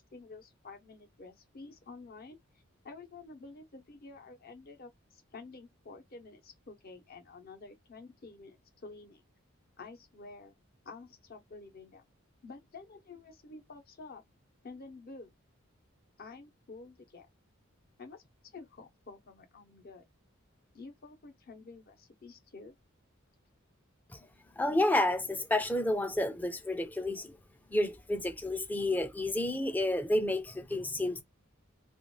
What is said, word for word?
posting those five minute recipes online, every time I believe the video, I ended up spending forty minutes cooking and another twenty minutes cleaning. I swear, I'll stop believing them. But then a new recipe pops up, and then boom, I'm fooled again. I must be too hopeful for my own good. Do you fall for trending recipes too? Oh yes, especially the ones that looks ridiculously, you're ridiculously easy. eh, They make cooking seem